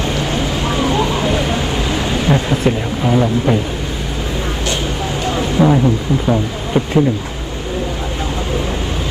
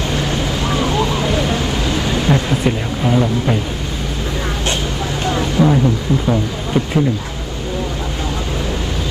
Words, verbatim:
นะครับเสร็จแล้วก็ลงไปไหว้หุ่นคุ้มครองจุดที่หนึ่ง